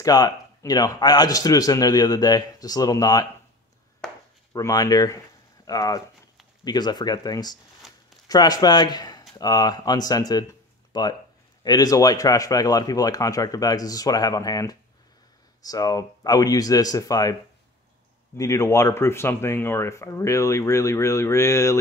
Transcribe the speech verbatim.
got, you know, I, I just threw this in there the other day. Just a little knot reminder uh, because I forget things. Trash bag, uh, unscented, but it is a white trash bag. A lot of people like contractor bags. This is what I have on hand. So I would use this if I needed to waterproof something, or if I really, really, really, really